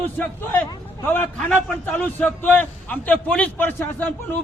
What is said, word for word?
शकतोय दवाखाना पण चालू शकतोय. आमचे पोलीस प्रशासन पण